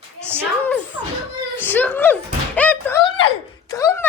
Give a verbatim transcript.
Şınız. Şınız. Evet tıkılın. Tıkılın